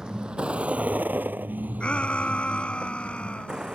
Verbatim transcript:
(no speech)